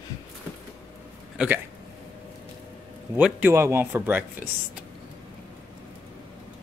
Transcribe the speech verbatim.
Okay. What do I want for breakfast?